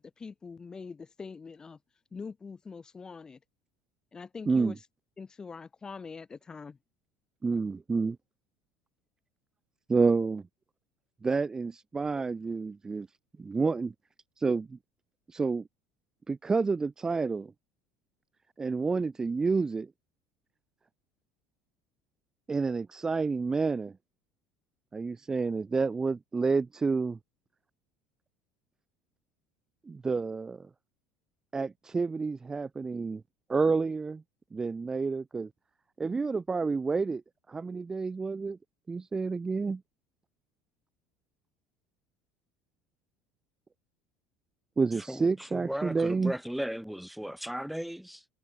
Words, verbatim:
the people made the statement of Nupu's most wanted. And I think mm. you were speaking to Ron Kwame at the time. Mm-hmm. So that inspired you to want. So, so because of the title and wanting to use it in an exciting manner, are you saying, is that what led to the activities happening earlier than later? Because if you would have probably waited, how many days was it? You said again? Was it from, six from actual days? Recollect, it was for what, five days?